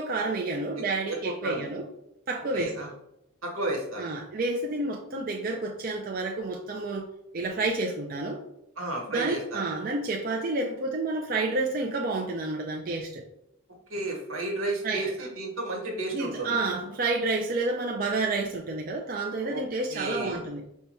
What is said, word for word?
కారమెయ్యను. డ్యాడీకి ఎక్కువ ఎక్కువ కారం. ఎక్కువెయ్యను. తక్కువ ఆ! వేస్తా. తక్కువ ఆ! వేస్తారు. వేసి దీన్ని మొత్తం దగ్గరకొచ్చేంత వరకు మొత్తము ఇలా ఫ్రై చేసుకుంటాను. ఆ! ఫ్రై దాన్ని ఆ! చేస్తారు. దాన్ని చపాతీ లేకపోతే మనం ఫ్రైడ్ రైస్‌తో ఇంకా బావుంటుందనమాట దాని taste. Okay. Fried rice fried చేసి దీంతో మంచి టేస్ట్ దీంతో ఆ! ఉంటుంది. ఫ్రైడ్ రైస్ లేదా మన బగారా రైస్ ఉంటుంది కదా! దాంతో అయితే దీని టేస్ట్ ఓకే. చాలా బావుంటుంది.